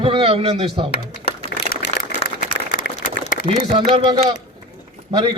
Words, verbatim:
అభినందిస్తా ఉన్నాను. ఈ సందర్భంగా మరి